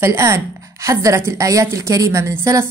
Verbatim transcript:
فالآن حذرت الآيات الكريمة من ثلاث